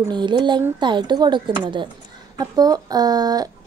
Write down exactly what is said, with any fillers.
തുണിയിൽ ലെങ്ത് ആയിട്ട് കൊടുക്കുന്നത്. അപ്പോൾ